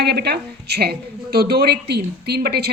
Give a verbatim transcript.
आ गया बेटा छः, तो दो और एक तीन, तीन बटे छः